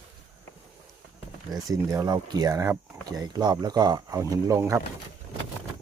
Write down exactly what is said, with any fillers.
เรซินเดี๋ยวเราเกี่ยนะครับเกี่ยอีกรอบแล้วก็เอาหินลงครับ